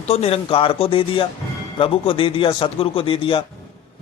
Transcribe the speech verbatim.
तो निरंकार को दे दिया, प्रभु को दे दिया, सतगुरु को दे दिया।